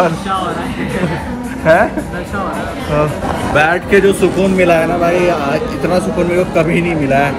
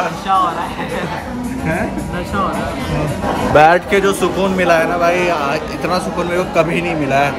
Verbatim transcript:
नशा हो रहा है, नशा हो रहा है। बैठ के जो सुकून मिला है ना भाई, इतना सुकून मेरे को कभी नहीं मिला है।